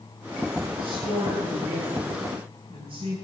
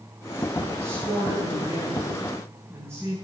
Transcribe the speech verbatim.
store it for later. And see,